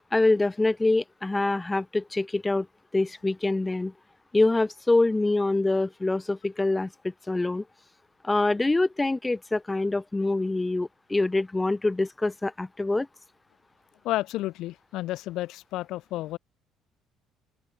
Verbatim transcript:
I will definitely uh, have to check it out this weekend then. You have sold me on the philosophical aspects alone. Uh, do you think it's a kind of movie you, you did want to discuss uh, afterwards? Oh, absolutely. And that's the best part of uh,